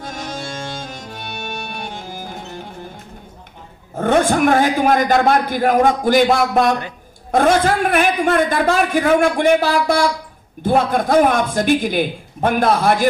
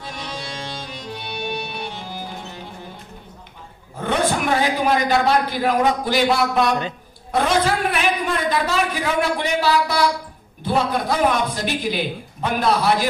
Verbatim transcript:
रोशन रहे तुम्हारे दरबार की रौनक गुले बाग बाग, रोशन रहे तुम्हारे दरबार की रौनक गुले बाग बाग। दुआ करता हूँ आप सभी के लिए, बंदा हाजिर